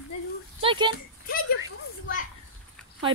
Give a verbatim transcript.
Joking. Take your wet.